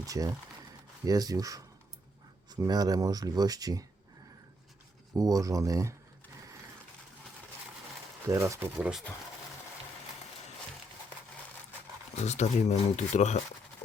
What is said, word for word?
gdzie jest już w miarę możliwości ułożony. Teraz po prostu zostawimy mu tu trochę